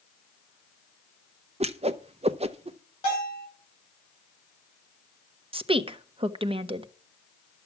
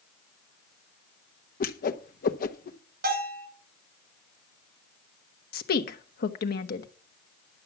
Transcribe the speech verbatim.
Speak, Hope demanded.